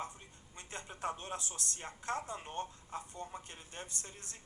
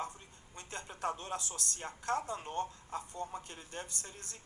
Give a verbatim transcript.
árvore, o interpretador associa a cada nó a forma que ele deve ser exibido.